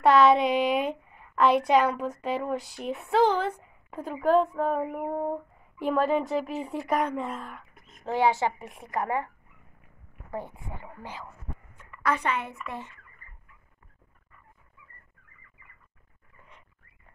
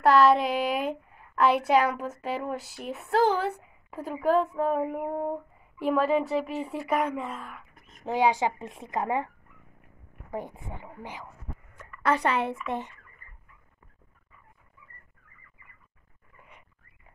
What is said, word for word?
Tare. Aici am pus perușii sus, pentru că să nu îi mănânce pisica mea. Nu e așa pisica mea? Băiețelul meu. Așa este.